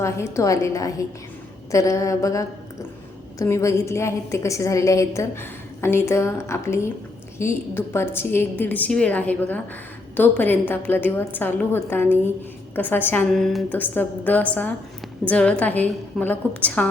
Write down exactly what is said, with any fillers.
आहे तो आलेला आहे। तर बघा तुम्ही बघितले आहेत ते कसे झालेले आहेत। तर आणि इथं आपली ही दुपारची एक दीडची वेळ आहे बघा, तोपर्यंत आपला दिवा चालू होता आणि कसा शांत स्तब्ध असा जळत आहे। मला खूप छान